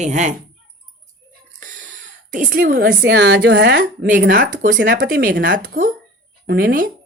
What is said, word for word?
हैं। तो इसलिए जो है मेघनाथ को, सेनापति मेघनाथ को उन्होंने